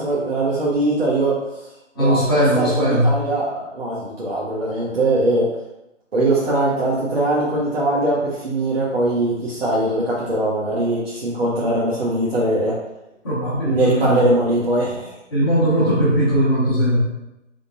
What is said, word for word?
per Arabia Saudita, io non spero, non spero. In Italia, no, è tutto l'altro ovviamente, e poi lo strike altri tre anni con l'Italia per finire, poi chissà io dove capiterò, magari ci si incontra l'Arabia Saudita e ne riparleremo lì poi. Il mondo è molto più piccolo di quanto sembra.